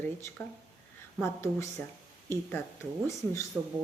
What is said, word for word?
Матуся і татусь між собою